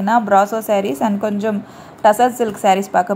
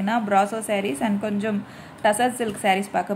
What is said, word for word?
brasso sarees and கொஞ்சம் tussar silk sarees பார்க்க